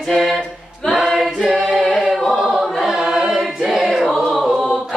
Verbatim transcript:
Merce, merce, o merce, o